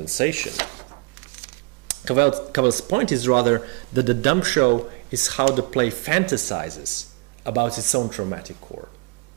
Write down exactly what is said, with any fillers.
compensation. Cavell's point is rather that the dump show is how the play fantasizes about its own traumatic core.